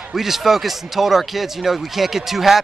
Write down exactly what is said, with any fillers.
We just focused and told our kids, you know, we can't get too happy.